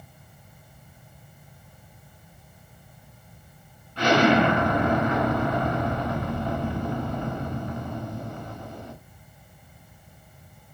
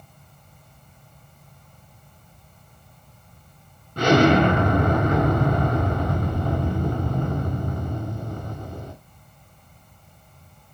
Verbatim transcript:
(no speech)